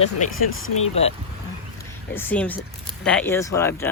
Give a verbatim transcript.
Doesn't make sense to me, but it seems that is what I've done.